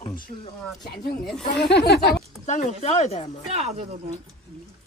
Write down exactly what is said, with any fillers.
嗯，是啊，天成的，咱咱咱能小一点吗？这样子都中。